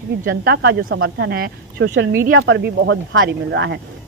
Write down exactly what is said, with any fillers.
क्योंकि जनता का जो समर्थन है सोशल मीडिया पर भी बहुत भारी मिल रहा है।